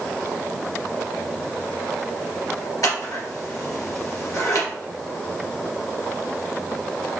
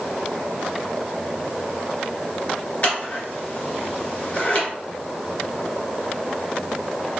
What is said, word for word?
(no speech)